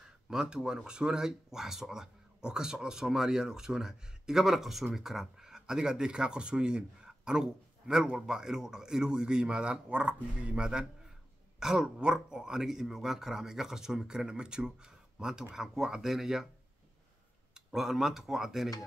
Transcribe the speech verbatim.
maanta waan ogsoonahay waxa socda oo ka socda Soomaaliya aan ogsoonahay igabana qarsoomi karaan adiga haday ka qarsoon yihiin anigu meel walba iluhu iluhu iga yimaadaan wararku iga yimaadaan hal war oo aniga ima ogaan kara ama iga qarsoomi karana ma jiro maanta waxaan ku cadeynayaa oo aan maanta ku cadeynayaa